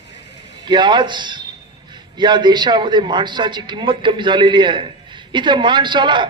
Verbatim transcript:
की आज या देशामध्ये माणसाची किंमत कमी झालेली आहे. इथं माणसाला